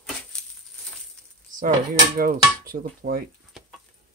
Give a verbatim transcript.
So here it goes to the plate.